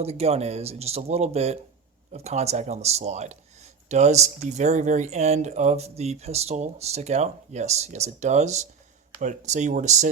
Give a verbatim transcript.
the gun is and just a little bit of contact on the slide. Does the very, very end of the pistol stick out? Yes, yes it does. But say you were to sit